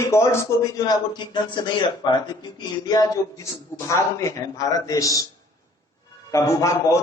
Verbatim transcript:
records को भी जो है वो ठीक ढंग से नहीं रख पा रहे थे, क्योंकि इंडिया जो जिस भूभाग में है, भारत देश का भूभाग बहुत